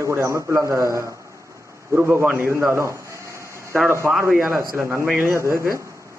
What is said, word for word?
கூடிய அமைப்பில் அந்த குரு பகவான் இருந்தாலும் தன்னோட பார்வையால் சில நன்மைகளையும் அதுக்கு